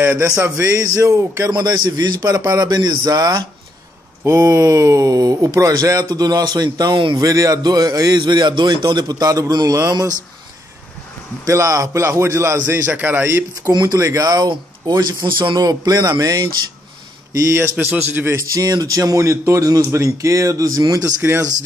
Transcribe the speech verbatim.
É, dessa vez eu quero mandar esse vídeo para parabenizar o, o projeto do nosso então vereador, ex-vereador, então deputado Bruno Lamas, pela, pela Rua de Lazer em Jacaraípe. Ficou muito legal, hoje funcionou plenamente e as pessoas se divertindo, tinha monitores nos brinquedos e muitas crianças se